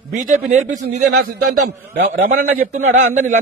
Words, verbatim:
BJP నేర్పిస్తుంది ఇదే నా సిద్ధాంతం. రమణన్న చెప్తున్నాడా అందరినీ